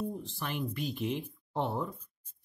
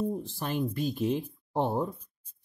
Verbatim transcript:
to sine B के और